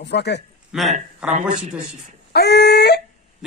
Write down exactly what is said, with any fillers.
O furakɛ mais karamɔgɔ si tɛ si fɛ.